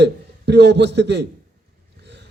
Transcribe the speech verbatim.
প্রিয় উপস্থিতি,